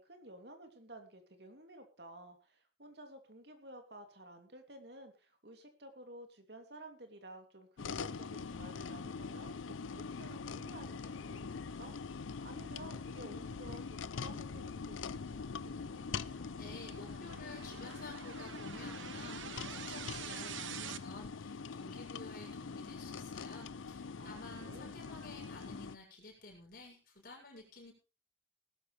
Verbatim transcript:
큰 영향을 준다는 게 되게 흥미롭다. 혼자서 동기부여가 잘 안 될 때는 의식적으로 주변 사람들이랑 좀 긍정적인 대화를 나누거나 목표를 공유하는 방법이 있을까? 아니면 이게 오히려 좀 부담스러울 수도 있어? 네, 목표를 주변 사람들과 공유하거나 긍정적인 대화를 나누는 건 동기부여에 도움이 될 수 있어요. 다만 상대방의 반응이나 기대 때문에 부담을 느끼는